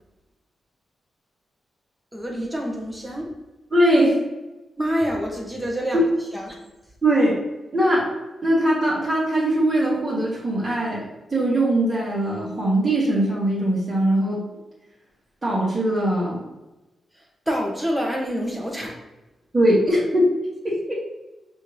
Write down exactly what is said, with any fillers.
鹅梨帐中香。对，妈呀，我只记得这两个香。对，那那他当他他就是为了获得宠爱，就用在了皇帝身上的一种香，然后导致了导致了安陵容小产。对。